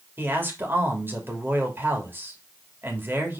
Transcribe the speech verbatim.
He asked alms at the royal palace, and there he